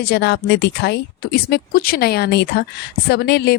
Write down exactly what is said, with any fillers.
जनाब ने दिखाई तो इसमें कुछ नया नहीं था। सबने